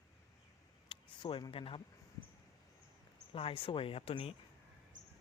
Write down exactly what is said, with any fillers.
สวยเหมือนกันครับลายสวยครับตัวนี้